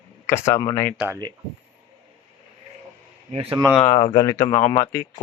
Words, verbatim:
kasama na yung tali. Yung sa mga ganito mga kamatik,